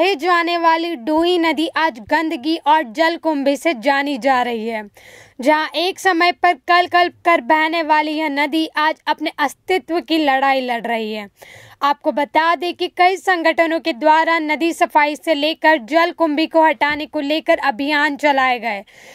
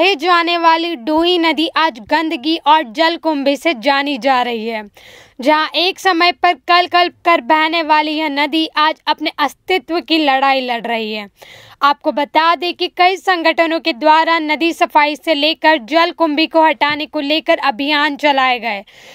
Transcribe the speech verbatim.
कहे जाने वाली डोई नदी आज गंदगी और जल कुंभ से जानी जा रही है। जहां एक समय पर कल कल कर बहने वाली यह नदी आज अपने अस्तित्व की लड़ाई लड़ रही है। आपको बता दें कि कई संगठनों के द्वारा नदी सफाई से लेकर जल कुंभी को हटाने को लेकर अभियान चलाए गए।